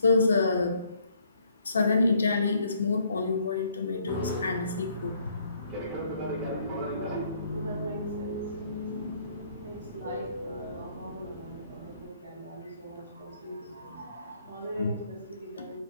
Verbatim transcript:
So the southern Italy is more olive oil, tomatoes, and seafood. That makes sense. It's like uh, how uh, uh, food can carry so much conscience, knowledge, specifically